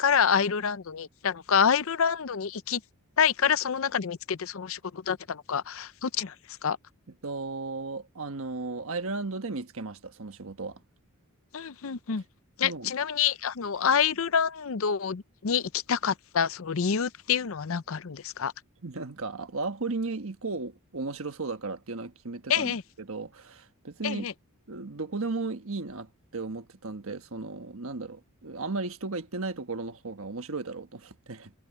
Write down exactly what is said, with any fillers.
からアイルランドに行ったのか、アイルランドに行きたいからその中で見つけてその仕事だったのか、どっちなんですか？えっと、あの、アイルランドで見つけました、その仕事は。うんうんうん。え、でも、ちなみに、あの、アイルランドに行きたかったその理由っていうのは何かあるんですか？なんか、ワーホリに行こう、面白そうだからっていうのは決めてたんですええ、けど、別に、ええ、どこでもいいなって思ってたんで、その、なんだろう、あんまり人が行ってないところの方が面白いだろうと思って。